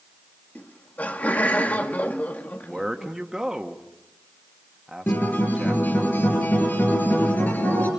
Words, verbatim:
Where can you go? Ask the captain.